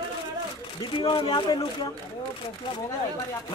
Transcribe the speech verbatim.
Deepika ma'am यहाँ पे look क्या?